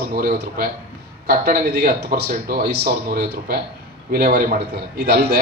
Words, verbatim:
ನೂರೈವತ್ತು ರೂಪಾಯಿ, ಕಟ್ಟಡ ನಿಧಿಗೆ ಹತ್ತು ಪರ್ಸೆಂಟು ಐದು ಸಾವಿರದ ನೂರೈವತ್ತು ರೂಪಾಯಿ ವಿಲೇವಾರಿ ಮಾಡ್ತಿದ್ದಾರೆ. ಇದಲ್ಲದೆ